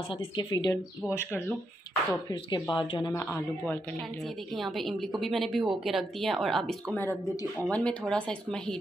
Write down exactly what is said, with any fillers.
साथ इसके feeder wash कर लूँ तो फिर उसके बाद जो है ना मैं आलू बॉयल करने के लिए देखिए यहाँ पे इमली को भी मैंने भिगो के रख दिया है और अब इसको मैं रख देती हूँ ओवन में। थोड़ा सा इसको मैं हीट